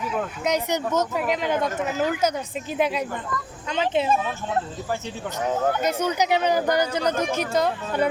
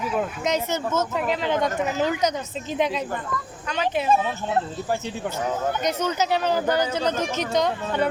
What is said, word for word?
Guys এর বুক camera ধরতে না উল্টা ধরছে কি দেখাইবা আমাকে গাইস উল্টা ক্যামেরা ধরার জন্য দুঃখিত।